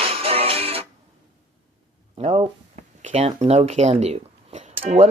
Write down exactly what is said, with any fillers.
Nope, can't, no can do. What